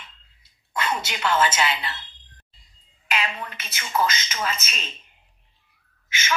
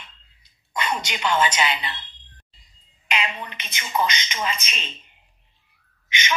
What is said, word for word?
খুঁজে পাওয়া যায় না। এমন কিছু কষ্ট আছে